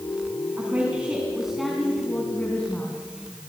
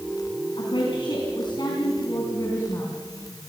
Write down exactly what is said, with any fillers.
A great ship was standing towards the river's mouth.